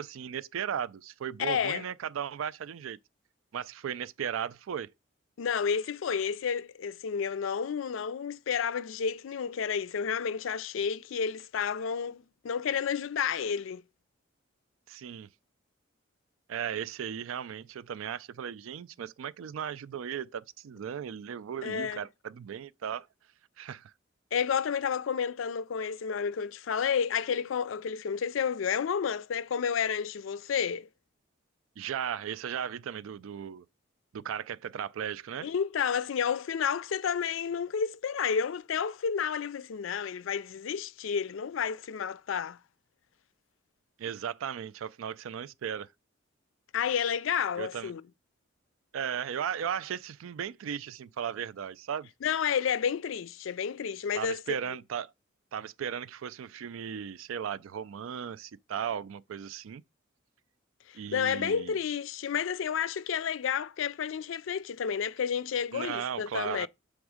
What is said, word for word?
assim, inesperado. Se foi bom é. ou ruim, né? Cada um vai achar de um jeito. Mas se foi inesperado, foi. Não, esse foi. Esse, assim, eu não, não esperava de jeito nenhum que era isso. Eu realmente achei que eles estavam não querendo ajudar ele. Sim. É, esse aí, realmente, eu também achei. Eu falei, gente, mas como é que eles não ajudam ele? Ele tá precisando, ele levou ali, é. o cara tá do bem e tal. É igual eu também tava comentando com esse meu amigo que eu te falei, aquele, aquele filme, não sei se você ouviu, é um romance, né? Como Eu Era Antes de Você. Já, esse eu já vi também, do, do, do cara que é tetraplégico, né? Então, assim, é o final que você também nunca ia esperar. Eu até o final ali, eu falei assim, não, ele vai desistir, ele não vai se matar. Exatamente, é o final que você não espera. Aí é legal, eu assim. Também... É, eu, eu achei esse filme bem triste, assim, pra falar a verdade, sabe? Não, é, ele é bem triste, é bem triste, mas tava assim... Esperando, tá, tava esperando que fosse um filme, sei lá, de romance e tal, alguma coisa assim. E... Não, é bem triste, mas assim, eu acho que é legal porque é pra gente refletir também, né? Porque a gente é egoísta Não, claro. também.